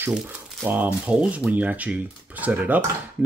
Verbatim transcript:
um, holes when you actually set it up.